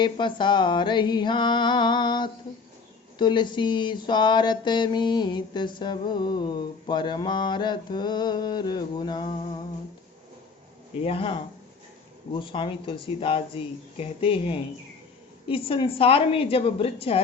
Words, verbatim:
पसारहि हाथ, तुलसी स्वारथ मीत सब परमारथ रघुनाथ। यहाँ गोस्वामी तुलसीदास जी कहते हैं, इस संसार में जब वृक्ष